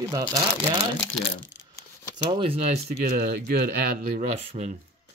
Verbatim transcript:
about that, yeah. yeah. It's always nice to get a good Adley Rutschman.